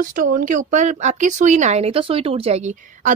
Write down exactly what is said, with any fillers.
Stone के ऊपर आपकी सुई ना आए, नहीं तो सुई टूट जाएगी।